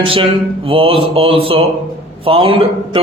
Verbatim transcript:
was also found to